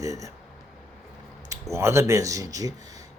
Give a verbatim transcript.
dedi. Ona da benzinci